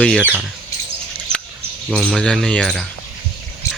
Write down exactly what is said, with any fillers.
જોઈએ અટાણે બહુ મજા નહીં યાર।